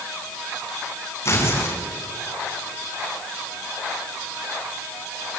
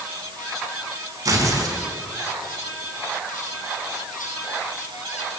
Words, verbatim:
(no speech)